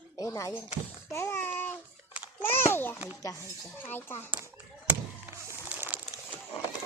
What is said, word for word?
Ayan na, ayan. Nay! Nay! Hay ka, hay ka. Hay ka.